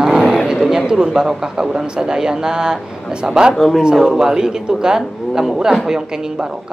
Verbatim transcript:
Nah, itunya turun barokah ka urang sadayana. Nah, sabar saur wali gitu kan. Lamun urang hoyong kenging barokah